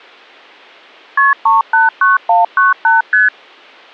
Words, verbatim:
(no speech)